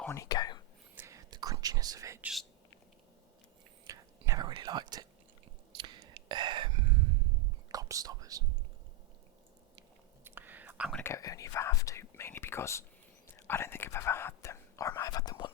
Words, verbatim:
honeycomb, the crunchiness of it, just never really liked it. Um, Gobstoppers. I'm going to go only if I have to, mainly because I don't think I've ever had them, or I might have had them once